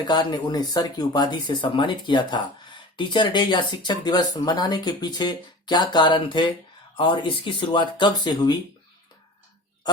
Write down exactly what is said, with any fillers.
सरकार ने उन्हें सर की उपाधि से सम्मानित किया था। टीचर डे या शिक्षक दिवस मनाने के पीछे क्या कारण थे और इसकी शुरुआत कब से हुई?